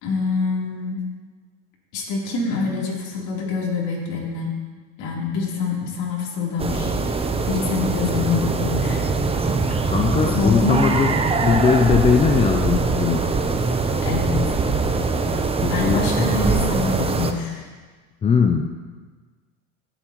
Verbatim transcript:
Emm, işte, kim öylece fısıldadı göz bebeklerine? Yani biri san sana fısıldamış, biri senin gözüne bakıyor. Kanka, unutamadık bir göz bebeğini mi yazdın? Evet. Yani başka birisi unutmuş. Hımm.